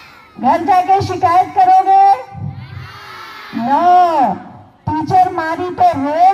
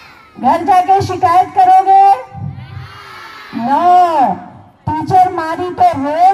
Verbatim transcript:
घर जाके शिकायत करोगे? नो। टीचर मारी तो रो